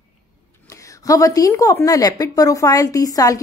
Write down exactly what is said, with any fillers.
खवातीन को अपना लिपिड प्रोफाइल तीस साल की